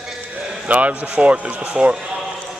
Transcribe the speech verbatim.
No, it was the fourth. It was the fourth.